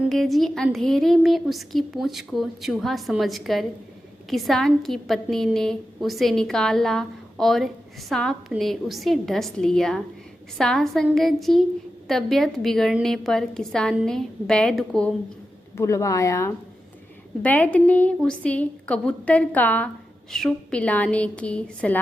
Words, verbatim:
अंग्रेजी अंधेरे में उसकी पूंछ को चूहा समझकर किसान की पत्नी ने उसे निकाला और सांप ने उसे डस लिया। शाह संगत जी, तबीयत बिगड़ने पर किसान ने वैद्य को बुलवाया। वैद्य ने उसे कबूतर का सूप पिलाने की सलाह